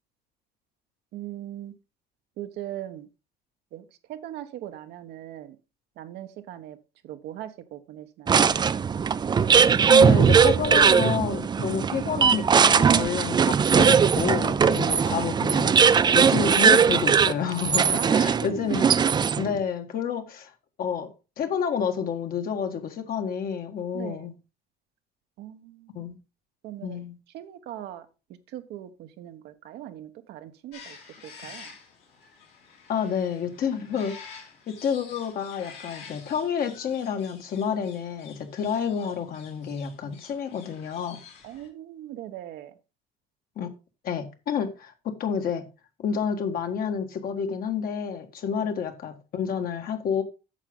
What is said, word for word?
음, 요즘 네, 혹시 퇴근하시고 나면은 남는 시간에 주로 뭐 하시고 보내시나요? 퇴근하면 너무 피곤하니까 얼른 밥을 먹고 바로 그냥 누워버리고 있어요. 요즘, 네, 별로, 어, 퇴근하고 나서 너무 늦어가지고 시간이, 네. 어, 어, 음, 그러면 네. 취미가 유튜브 보시는 걸까요? 아니면 또 다른 취미가 있으실까요? 아, 네, 유튜브, 유튜브가 약간 이제 평일에 취미라면 주말에는 이제 드라이브 하러 가는 게 약간 취미거든요. 어, 네네. 음, 네. 보통 이제 운전을 좀 많이 하는 직업이긴 한데, 주말에도 약간 운전을 하고,